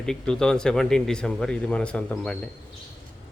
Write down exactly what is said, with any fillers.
Two thousand seventeen December. ఇది మన సొంతం బండి.